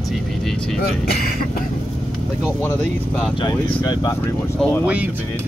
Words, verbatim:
T P D T V. They got one of these bad Jamie, boys. Go back, rewatch the highlights.